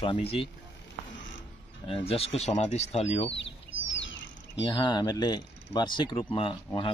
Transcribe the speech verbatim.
स्वामीजी जसको समाधिस्थल यो यहाँ हामीले वार्षिक रूपमा उहाँ